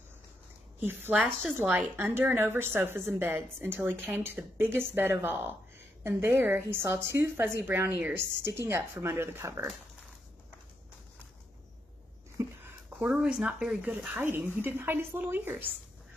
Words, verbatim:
He flashed his light under and over sofas and beds until he came to the biggest bed of all, and there he saw two fuzzy brown ears sticking up from under the cover. Corduroy's not very good at hiding. He didn't hide his little ears.